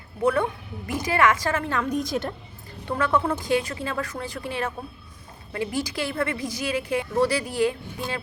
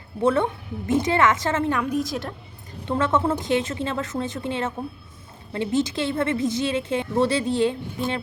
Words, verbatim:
বলো, বিটের আচার আমি নাম দিয়েছি এটা। তোমরা কখনো খেয়েছো কিনা বা শুনেছো কিনা এরকম? মানে বিটকে এইভাবে ভিজিয়ে রেখে রোদে দিয়ে দিনের